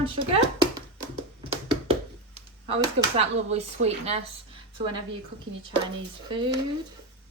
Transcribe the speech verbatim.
Sugar. Always gives that lovely sweetness to whenever you're cooking your Chinese food.